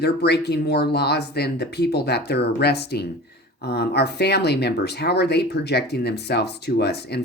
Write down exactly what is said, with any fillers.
they're breaking more laws than the people that they're arresting. Um, our family members, how are they projecting themselves to us? And